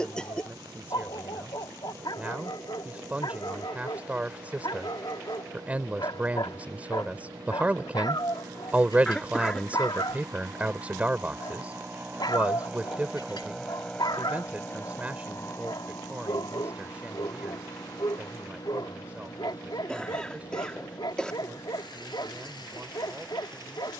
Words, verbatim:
involvement sincerely, you know? Now, he's sponging on half-starved Sister for endless brandies and sodas. The harlequin, already clad in silver paper out of cigar boxes, was, with difficulty, prevented from smashing the old Victorian lustre chandeliers that he might cover himself with Christmas presents. And he's a man who wants all to see